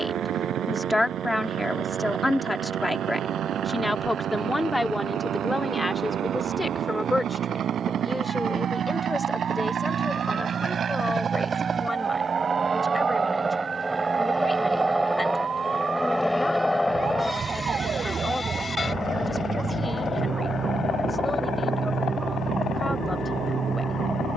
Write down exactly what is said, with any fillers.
His dark brown hair was still untouched by gray. She now poked them one by one into the glowing ashes with a stick from a birch tree. Usually, the interest of the day centered on a free-for-all race of one mile, which everyone enjoyed, and a great many people entered. Henry did not know that everybody all enjoyed, just because he, Henry, had slowly gained over them all. The crowd loved him that way.